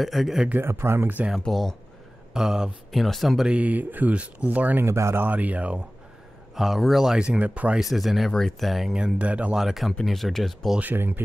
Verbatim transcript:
a, a, a prime example of, you know, somebody who's learning about audio, uh, realizing that price isn't everything and that a lot of companies are just bullshitting people.